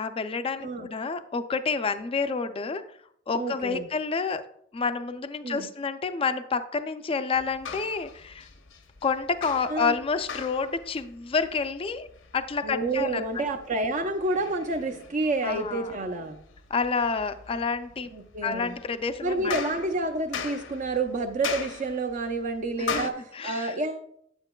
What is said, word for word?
ఆ! వెళ్ళడానికి ఆ! కూడా ఒకటే వన్ వే రోడ్. ఒక ఓకే. వెహికల్ మన ముందు నుంచి హ్మ్. వస్తుందంటే, మన పక్క నుంచి ఎళ్ళాలంటే కొండకి ఆ ఆ! ఆల్‌మోస్ట్ రోడ్ చివ్వరికెళ్ళి అట్లా కట్ ఓహ్! అంటే చేయాలన్నమాట. ఆ ప్రయాణం కూడా కొంచెం రిస్కీయే ఆ! అయితే చాలా. అలా అలాంటి ఓకే. అలాంటి ప్రదేశం మరి మీరు అనమాట. ఎలాంటి జాగ్రత్తలు తీసుకున్నారు? భద్రత విషయంలో గానివ్వండి లేదా ఆహ్, ఎ